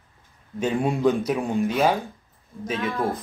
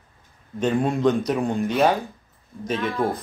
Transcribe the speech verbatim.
del mundo entero mundial de YouTube.